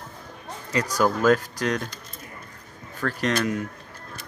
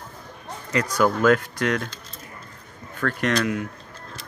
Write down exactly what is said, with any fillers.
It's a lifted freaking